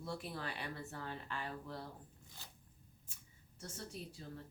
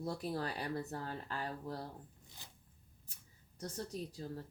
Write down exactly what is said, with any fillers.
looking on Amazon, I will do sottítulo na